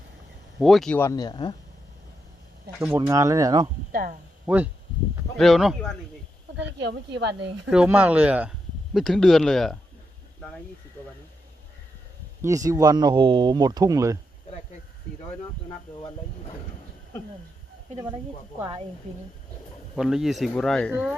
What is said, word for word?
โอ้ยกี่วันเนี่ยฮะจะหมดงานแล้วเนี่ยเนาะจ้าอุ้ยเร็วเนาะมันก็เกี่ยวไม่กี่วันเองเร็วมากเลยอ่ะไม่ถึงเดือนเลยอ่ะตอนนั้นยี่สิบกว่าวันยี่สิบวันโอ้โหหมดทุ่งเลยก็ได้แค่สี่ร้อยเนาะนับดูวันละยี่สิบไม่แต่วันละยี่สิบกว่าเองปีนี้วันละยี่สิบไร่